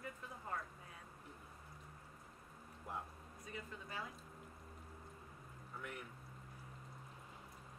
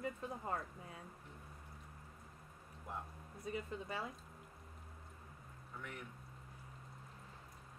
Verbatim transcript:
Good for the heart, man. Wow. Is it good for the belly? I mean,